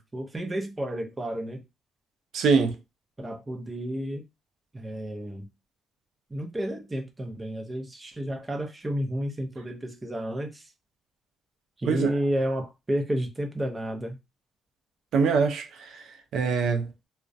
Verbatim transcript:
Tipo, sem ter spoiler, claro, né? Sim. Para poder é, não perder tempo também. Às vezes já cada filme ruim sem poder pesquisar antes. Pois é. E é uma perca de tempo danada. Também acho. É,